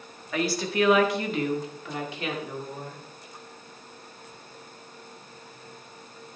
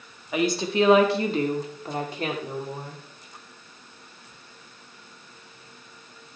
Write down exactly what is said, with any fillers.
I used to feel like you do, but I can't no more.